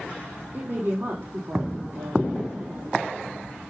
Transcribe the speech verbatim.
It may be a month before